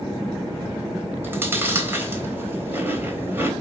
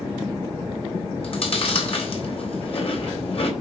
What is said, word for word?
(no speech)